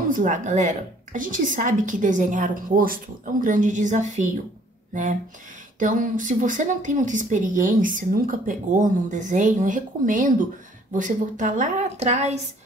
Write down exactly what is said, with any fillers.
Vamos lá, galera. A gente sabe que desenhar um rosto é um grande desafio, né? Então, se você não tem muita experiência, nunca pegou num desenho, eu recomendo você voltar lá atrás